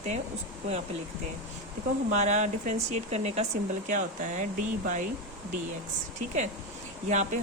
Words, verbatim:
हैं उसको यहाँ पे लिखते हैं। देखो हमारा डिफ्रेंशिएट करने का सिंबल क्या होता है, डी बाई डी एक्स। ठीक है, यहाँ पे